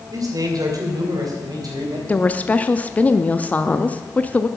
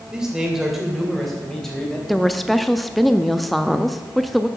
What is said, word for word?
These names are too numerous to be to remember. There were special spinning wheel songs, which the